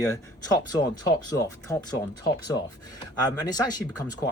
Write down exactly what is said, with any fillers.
uh, tops on, tops off, tops on, tops off. Um, and it's actually becomes quite